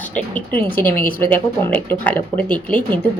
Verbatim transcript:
একটু নিচে নেমে গেছিলো। দেখো তোমরা একটু ভালো করে দেখলেই কিন্তু